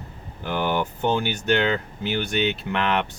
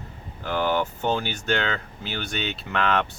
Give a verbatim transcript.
uh, phone is there, music, maps,